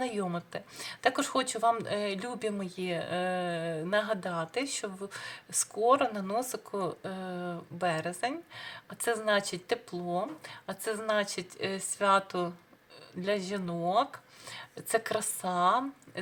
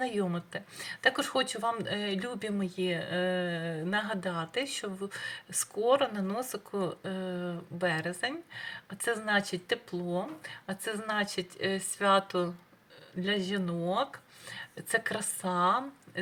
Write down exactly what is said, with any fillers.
знайомити. Також хочу вам, любі мої, нагадати, що скоро на носику березень, а це значить тепло, а це значить свято для жінок, це краса,